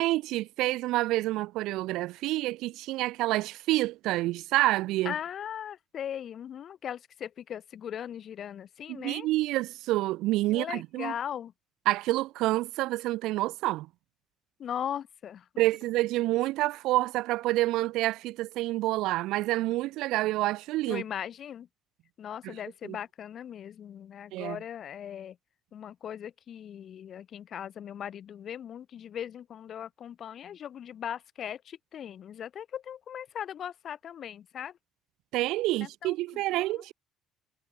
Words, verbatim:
A gente fez uma vez uma coreografia que tinha aquelas fitas, sabe? Ah, sei. Uhum. Aquelas que você fica segurando e girando assim, né? Isso, Que menina, aquilo, legal. aquilo cansa, você não tem noção. Nossa. Precisa de muita força para poder manter a fita sem embolar, mas é muito legal e eu acho Eu lindo. imagino. Nossa, deve ser bacana mesmo, né? É. Agora é uma coisa que aqui em casa meu marido vê muito, de vez em quando eu acompanho, é jogo de basquete e tênis. Até que eu tenho começado a gostar também, sabe? É Tênis? Que tão. Uhum. diferente.